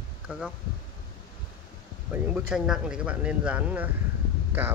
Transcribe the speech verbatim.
các góc. Và những bức tranh nặng thì các bạn nên dán cả